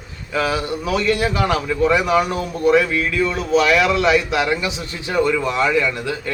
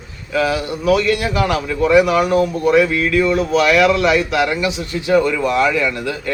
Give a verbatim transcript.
നോക്കിക്കഴിഞ്ഞാൽ കാണാം. കുറേ നാളിന് മുമ്പ് കുറേ വീഡിയോകൾ വൈറലായി തരംഗം സൃഷ്ടിച്ച ഒരു വാഴയാണിത്.